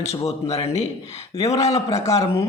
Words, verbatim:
పెంచబోతున్నారండి. వివరాల ప్రకారము